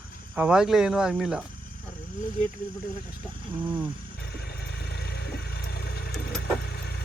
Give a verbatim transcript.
ಅವಾಗಲೇ ಏನೂ ಆಗಲಿಲ್ಲ. ಇನ್ನೂ ಗೇಟ್ ಬಿದ್ದುಬಿಟ್ಟಿದ್ರೆ ಕಷ್ಟ. ಹ್ಞೂ